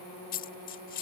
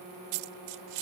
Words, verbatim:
(no speech)